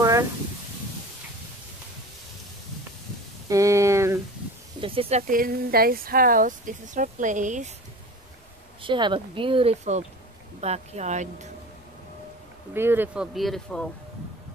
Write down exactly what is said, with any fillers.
And this is Atinda's house. This is her place. She have a beautiful backyard. Beautiful, beautiful.